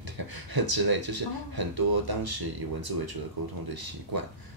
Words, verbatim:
之类，就是很多当时以文字为主的沟通的习惯。